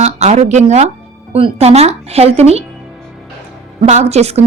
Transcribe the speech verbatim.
ఆరోగ్యంగా తన హెల్త్ని బాగు చేసుకుంది.